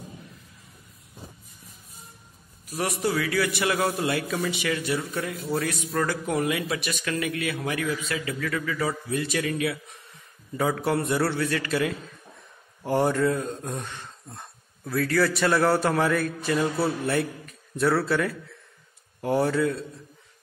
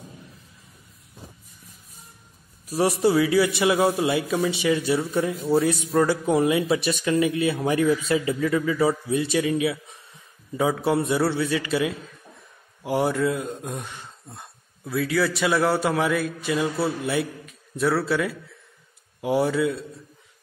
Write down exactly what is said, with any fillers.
तो दोस्तों वीडियो अच्छा लगा हो तो लाइक कमेंट शेयर जरूर करें और इस प्रोडक्ट को ऑनलाइन परचेस करने के लिए हमारी website W W W dot wheelchair India dot com ज़रूर विजिट करें। और वीडियो अच्छा लगा हो तो हमारे चैनल को लाइक ज़रूर करें और